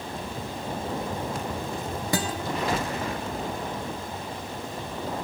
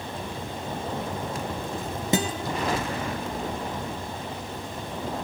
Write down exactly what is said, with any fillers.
(no speech)